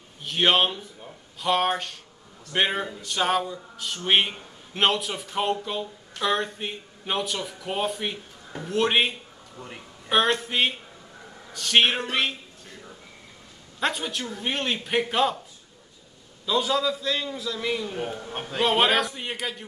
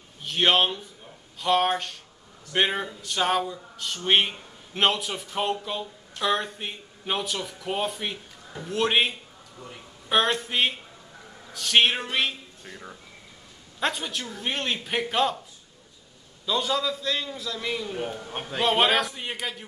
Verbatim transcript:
young, harsh, bitter, sour, sweet, notes of cocoa, earthy, notes of coffee, woody, woody. earthy, cedary. Cedar. That's what you really pick up. Those other things, I mean, well, well what else do you get? You